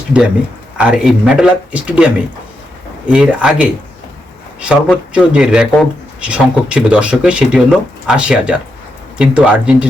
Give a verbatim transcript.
স্টেডিয়ামে। আর এই মেডেলার স্টেডিয়ামে এর আগে সর্বোচ্চ যে রেকর্ড সংখ্যক ছিল দর্শকের সেটি হলো আশি হাজার, কিন্তু আর্জেন্টিনা